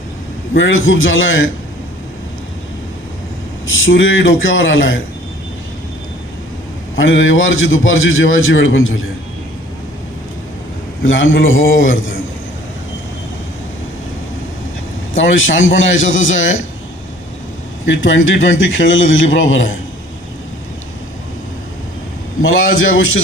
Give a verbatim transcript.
वेळ खूप झालाय, सूर्यही डोक्यावर आलाय आणि रविवारची दुपारची जेवायची वेळ पण झाली आहे. लहान मुलं हो हो करतात, त्यामुळे शहाणपणा याच्यातच आहे की ट्वेंटी ट्वेंटी खेळलेलं दिलीपराव बरं आहे. मला आज या गोष्टी